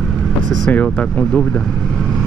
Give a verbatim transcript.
Se o senhor tá com dúvida,